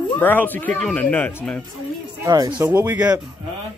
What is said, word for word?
Bro, I hope she kick you in the nuts, man. All right, so what we got?